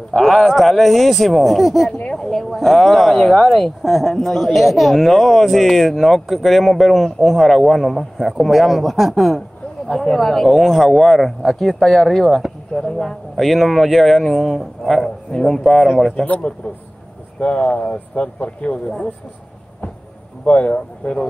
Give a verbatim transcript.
Ah, está lejísimo. Ah, ¿no va a llegar ahí? No llega. No, si no queríamos ver un, un jaraguá nomás. ¿Cómo llama? O un jaguar. Aquí está allá arriba. Allí no nos llega ya ningún, ah, ningún pájaro a molestar. Kilómetros está, está el parqueo de buses. Vaya, pero